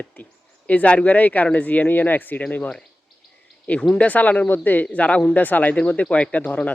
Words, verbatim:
এই জারগুয়ারা এই কারণে যেন যেন অ্যাক্সিডেন্ট হয়ে মরে। এই হুন্ডা চালানোর মধ্যে যারা হুন্ডা চালায় এদের মধ্যে কয়েকটা ধরন আছে।